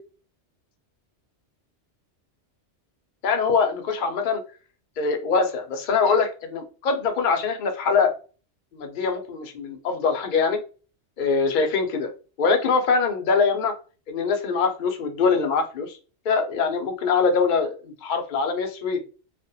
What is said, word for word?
يعني هو النقاش عامه واسع، بس انا بقول لك ان قد نكون عشان احنا في حاله ماديه ممكن مش من افضل حاجه يعني شايفين كده، ولكن هو فعلا ده لا يمنع ان الناس اللي معاها فلوس والدول اللي معاها فلوس يعني ممكن اعلى دوله انتحار في العالم هي السويد.